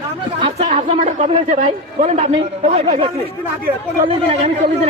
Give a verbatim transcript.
আচ্ছা আপনার মাঠে কবে হয়েছে ভাই বলেন আপনি চল্লিশ দিন আগে আমি চল্লিশ দিন